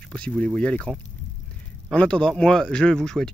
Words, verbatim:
Je sais pas si vous les voyez à l'écran. En attendant, moi je vous souhaite